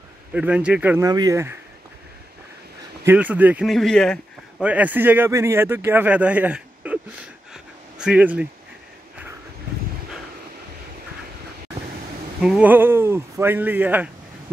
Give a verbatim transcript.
Adventure करना भी है, हिल्स देखनी भी है, और ऐसी जगह पे नहीं है तो क्या फ़ायदा है यार, सीरियसली। वो फाइनली यार